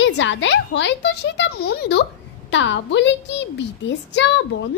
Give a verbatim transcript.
যা দেয় হয়তো সেটা মন্দ, তা বলে কি বিদেশ যাওয়া বন্ধ?